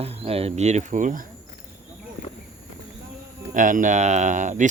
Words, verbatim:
uh, beautiful, and uh, this